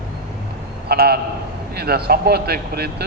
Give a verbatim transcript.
ஆனால் இந்த சம்பவத்தை குறித்து